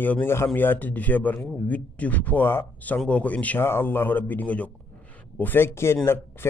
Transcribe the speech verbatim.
yow mi nga xam yaa tëdd feebar huit fois sangoo ko insha allahu rabbi di nga jóg bu fekkee nag